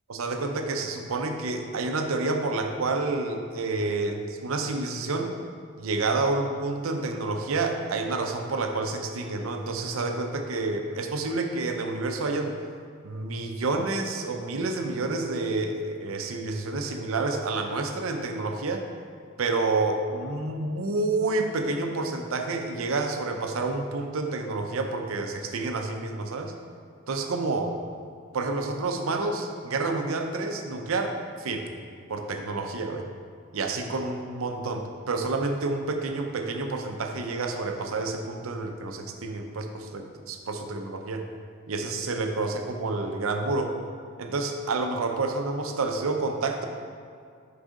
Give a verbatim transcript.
O sea, de cuenta que se supone que hay una teoría por la cual eh, una civilización llegada a un punto en tecnología, hay una razón por la cual se extingue, ¿no? Entonces se da cuenta que es posible que en el universo hayan millones o miles de millones de eh, civilizaciones similares a la nuestra en tecnología, pero un muy pequeño porcentaje llega a sobrepasar un punto en tecnología porque se extinguen a sí mismas, ¿sabes? Entonces como, por ejemplo, nosotros los humanos, Guerra Mundial tres nuclear, fin, por tecnología, güey. Y así con un montón, pero solamente un pequeño, pequeño porcentaje llega a sobrepasar ese punto en el que nos extinguen, pues, por su, por su tecnología. Y ese se le conoce como el gran muro. Entonces, a lo mejor por eso no hemos establecido contacto,